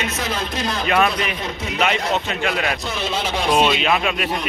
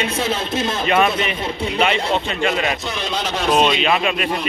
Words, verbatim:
यहाँ पे live auction चल रहा है, तो यहाँ पे आप देख सकते